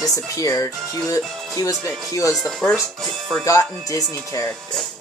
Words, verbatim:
disappeared. He was he was he was the first forgotten Disney character.